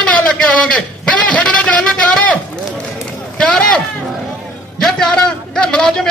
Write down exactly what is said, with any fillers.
ਨਾਲ ਲੱਗੇ ਹੋਵਾਂਗੇ। ਪਹਿਲਾਂ ਸਾਡੇ ਨਾਲ ਜਾਣ ਨੂੰ ਤਿਆਰ ਹੋ ਤਿਆਰ ਹੋ ਜੇ ਤਿਆਰ ਆ ਤੇ ਮੁਲਾਜ਼ਮ